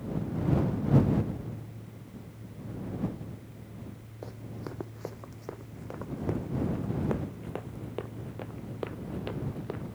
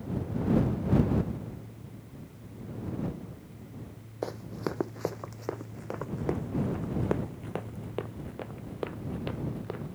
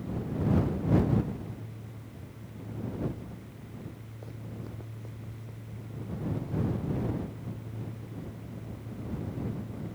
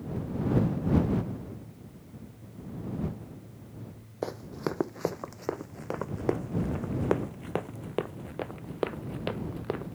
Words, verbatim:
(no speech)